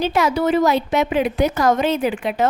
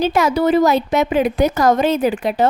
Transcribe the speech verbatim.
എന്നിട്ട് അതും ഒരു വൈറ്റ് പേപ്പർ എടുത്ത് കവർ ചെയ്തെടുക്കട്ടോ.